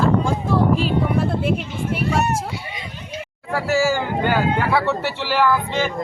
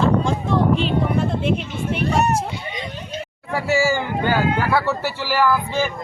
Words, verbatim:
কত ভিড় তোমরা তো দেখে বুঝতেই পারছো। সাথে দেখা করতে চলে আসবে।